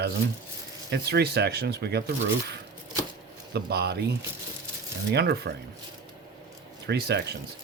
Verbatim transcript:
resin in three sections. We got the roof, the body, and the underframe. Three sections.